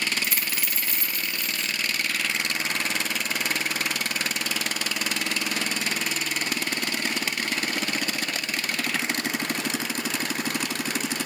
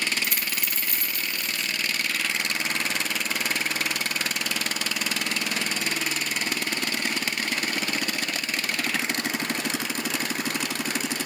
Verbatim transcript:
(no speech)